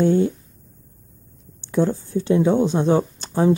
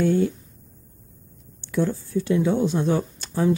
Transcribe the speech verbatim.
I got it for fifteen dollars, and I thought, I'm